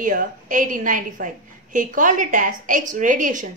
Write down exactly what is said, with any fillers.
year eighteen ninety-five. He called it as X radiation.